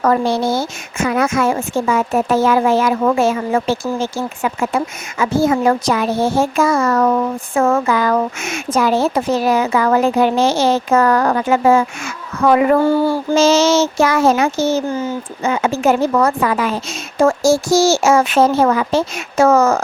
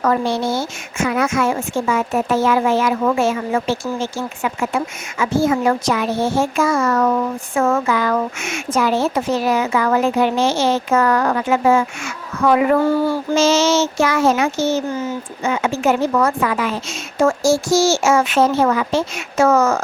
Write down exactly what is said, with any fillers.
और मैंने खाना खाया, उसके बाद तैयार वैयार हो गए हम लोग, पैकिंग वैकिंग सब ख़त्म। अभी हम लोग जा रहे हैं गाँव। सो गाँव जा रहे हैं तो फिर गाँव वाले घर में एक मतलब हॉल रूम में क्या है ना कि अभी गर्मी बहुत ज़्यादा है तो एक ही फ़ैन है वहाँ पे, तो